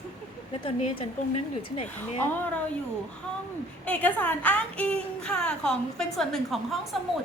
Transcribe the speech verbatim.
และตอนนี้อาจารย์ป้งนั่งอยู่ที่ไหนคะเนี่ยอ๋อเราอยู่ห้องเอกสารอ้างอิงค่ะของเป็นส่วนหนึ่งของห้องสมุด